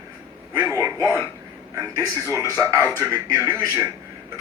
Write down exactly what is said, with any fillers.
We're all one. And this is all just an outer illusion that